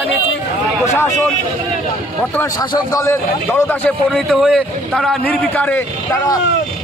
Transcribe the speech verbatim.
প্রশাসন বর্তমান শাসক দলের দলদাসে পরিণত হয়ে তারা নির্বিকারে তারা